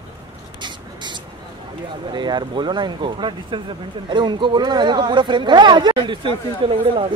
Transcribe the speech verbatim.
अरे यार बोलो ना इनको थोड़ा डिस्टेंस। अरे उनको बोलो ना, अजय को पूरा फ्रेम कर।